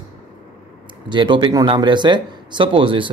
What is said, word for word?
જે ટોપિકનું નામ રહેશે સપોઝિશન.